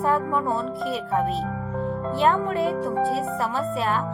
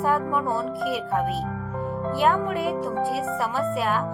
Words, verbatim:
प्रसाद म्हणून खीर खावी. यामुळे तुमची समस्या